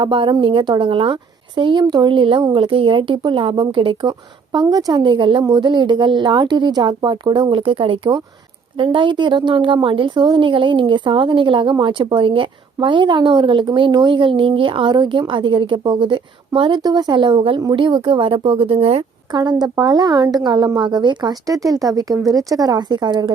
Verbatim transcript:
வியாபாரம் நீங்கள் தொடங்கலாம். செய்யும் தொழிலில் உங்களுக்கு இரட்டிப்பு லாபம் கிடைக்கும். பங்கு சந்தைகளில் முதலீடுகள், லாட்டரி, ஜாக்பாட் கூட உங்களுக்கு கிடைக்கும். ரெண்டாயிரத்தி இருபத்தி நான்காம் ஆண்டில் சோதனைகளை நீங்கள் சாதனைகளாக மாற்ற போகிறீங்க. வயதானவர்களுக்குமே நோய்கள் நீங்கி ஆரோக்கியம் அதிகரிக்க போகுது. மருத்துவ செலவுகள் முடிவுக்கு வரப்போகுதுங்க. கடந்த பல ஆண்டு காலமாகவே கஷ்டத்தில் தவிக்கும் விருச்சிக ராசிக்காரர்கள்